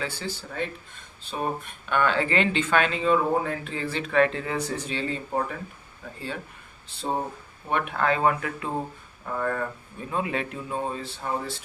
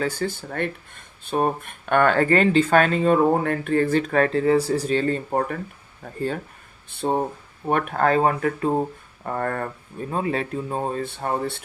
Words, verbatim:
analysis, right? So uh, again, defining your own entry exit criteria is really important uh, here. So what I wanted to uh, you know let you know is how this